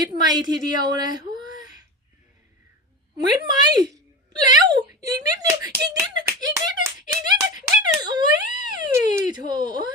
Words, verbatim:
มิดไม่ทีเดียวเลยมิดไม่เร็วอีกนิดนึงอีกนิดนึงอีกนิดนึงอีกนิดนึงนิดนึงโอ้ยโถ